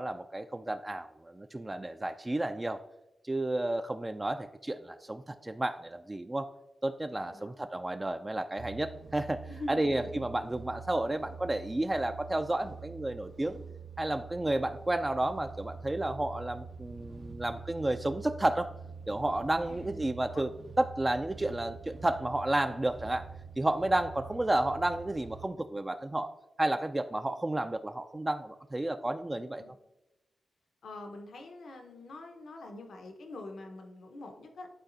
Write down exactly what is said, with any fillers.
là một cái không gian ảo, nói chung là để giải trí là nhiều, chứ không nên nói về cái chuyện là sống thật trên mạng để làm gì, đúng không? Tốt nhất là sống thật ở ngoài đời mới là cái hay nhất. Thế thì khi mà bạn dùng mạng xã hội đấy, bạn có để ý hay là có theo dõi một cái người nổi tiếng, hay là một cái người bạn quen nào đó mà, kiểu, bạn thấy là họ là, ừm, là một cái người sống rất thật không? Kiểu, họ đăng những cái gì và thực tất là những cái chuyện là chuyện thật mà họ làm được chẳng hạn, thì họ mới đăng, còn không bao giờ họ đăng những cái gì mà không thuộc về bản thân họ, hay là cái việc mà họ không làm được là họ không đăng, bạn có thấy là có những người như vậy không? Ờ, mình thấy, a, nó nó là như vậy. Cái người mà mình ngưỡng mộ nhất á